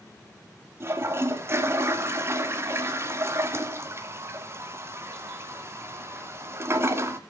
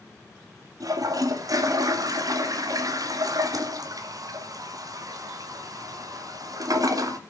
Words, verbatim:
(no speech)